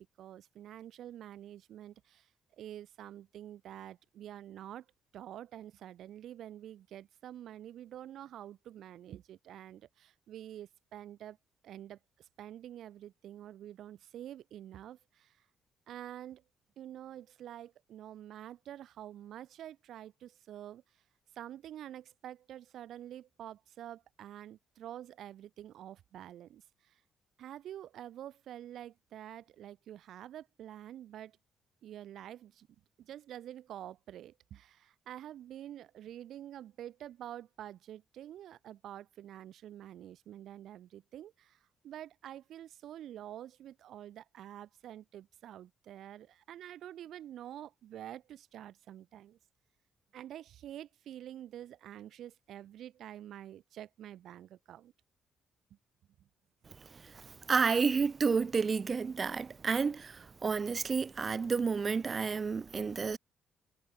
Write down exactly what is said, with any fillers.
because financial management is something that we are not taught, and suddenly when we get some money we don't know how to manage it, and we spend up end up spending everything, or we don't save enough. And you know, it's like no matter how much I try to serve, something unexpected suddenly pops up and throws everything off balance. Have you ever felt like that, like you have a plan but your life j- just doesn't cooperate? I have been reading a bit about budgeting, about financial management and everything, but I feel so lost with all the apps and tips out there, and I don't even know where to start sometimes. And I hate feeling this anxious every time I check my bank account. I totally get that. And honestly, at the moment, I am in this